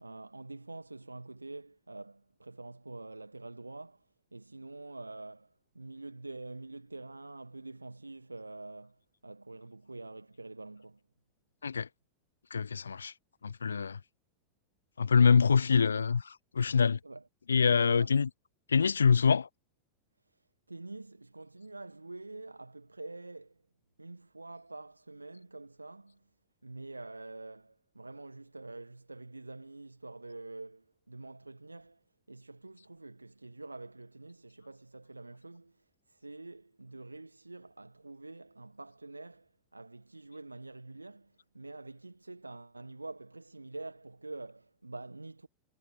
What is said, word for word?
Euh, en défense, sur un côté, euh, préférence pour euh, latéral droit. Et sinon, euh, milieu, de, milieu de terrain un peu défensif, euh, à courir beaucoup et à récupérer des ballons, quoi. Ok, ok, ok, ça marche. Un peu le, un peu le même profil euh, au final. Ouais. Et euh, au tennis, tennis, tu joues souvent? Tennis, je continue à jouer à peu près une fois par semaine, comme ça. Mais euh, vraiment juste, euh, juste avec des amis, histoire de, de m'entretenir. Et surtout, je trouve que ce qui est dur avec le tennis, et je ne sais pas si ça te fait la même chose, c'est de réussir à trouver un partenaire avec qui jouer de manière régulière, mais avec qui tu sais, tu as un niveau à peu près similaire pour que bah, ni